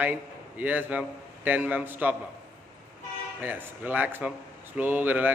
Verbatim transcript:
nine, yes ma'am, ten ma'am, stop ma'am. Yes, relax ma'am, slow relax.